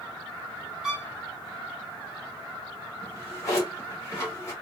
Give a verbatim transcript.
(no speech)